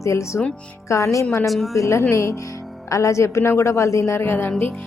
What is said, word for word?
తెలుసు, కానీ మనం పిల్లల్ని అలా చెప్పినా కూడా వాళ్ళు తినరు కదండి.